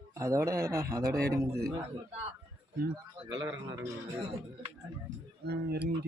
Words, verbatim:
அதோட அதோட ஏறி முடிஞ்சது. ம் இறங்கி